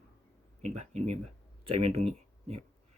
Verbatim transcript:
เห็นปะเห็นเมมปะใส่เมมตรงนี้เนี่ย